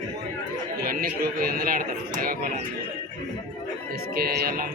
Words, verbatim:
ఇవన్నీ గ్రూప్ ఎందులో ఆడతారు మెగా కోలా ఎస్కే